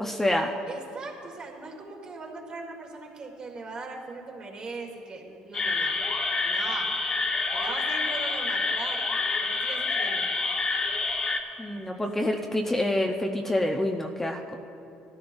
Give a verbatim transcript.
O sea... Exacto, o sea, no es como que va a encontrar una persona que, que le va a dar al sueño que merece, que... No, no, no, no. No va a ser un problema, claro, porque sigue sufriendo. No, porque es el, cliché, el fetiche de... Uy, no, qué asco.